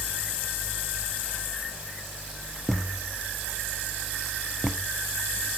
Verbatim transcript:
(no speech)